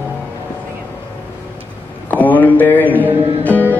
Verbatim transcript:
Go on and bury me.